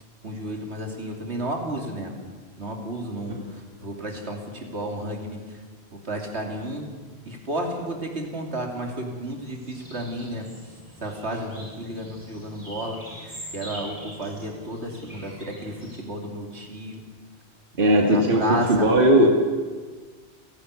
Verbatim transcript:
com o joelho, mas assim, eu também não abuso, né? Não abuso, não vou praticar um futebol, um rugby, vou praticar nenhum esporte que eu vou ter aquele contato, mas foi muito difícil para mim, né? Essa fase, eu não fui ligando, jogando bola, que era o que eu fazia toda segunda-feira, aquele futebol do meu tio. É, tu tinha um futebol, eu...